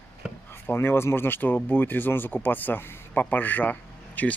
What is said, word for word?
Вполне возможно, что будет резон закупаться попозже, через